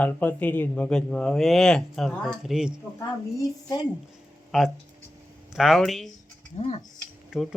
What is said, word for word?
તાલપત્રી મગજમાં આવે તાલપત્રી તો કા વીસ છે ને આ તાવડી હા